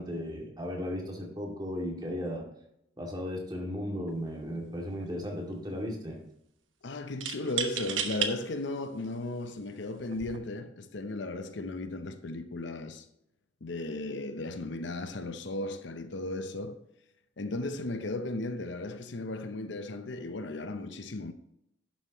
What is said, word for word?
de haberla visto hace poco y que haya pasado esto en el mundo, me, me pareció muy interesante. ¿Tú te la viste? Ah, qué chulo eso. La verdad es que no, no se me quedó pendiente. Este año la verdad es que no vi tantas películas de, de las nominadas a los Oscar y todo eso. Entonces se me quedó pendiente. La verdad es que sí me parece muy interesante y bueno, y ahora muchísimo